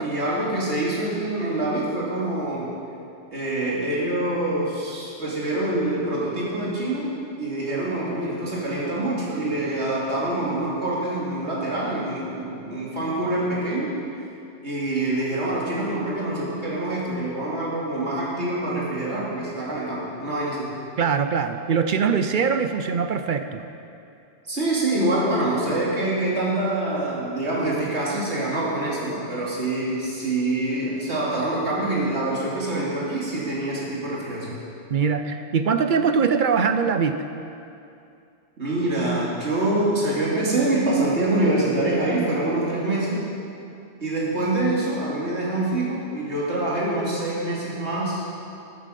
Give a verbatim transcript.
Y algo que se hizo en, en David fue como eh, ellos recibieron el, el prototipo en China y dijeron, no, mira, esto se calienta mucho, y le adaptaron como unos cortes en un lateral, un, un fan cooler pequeño, y dijeron a los chinos, no, que nosotros queremos esto, que le pongan algo como más activo para refrigerar, porque se está calentando. No hay necesidad. Claro, claro. Y los chinos lo hicieron y funcionó perfecto. Sí, sí, igual, bueno, no sé qué, qué tanta, digamos, eficacia se ganó con eso, ¿no? Pero sí, sí se adaptaron los cambios y la versión que se vendió aquí sí tenía ese tipo de refrigeración. Mira, ¿y cuánto tiempo estuviste trabajando en la David? Mira, yo, o sea, yo empecé mis pasantías universitarias ahí, fueron unos tres meses, y después de eso a mí me dejan fijo, y yo trabajé unos seis meses más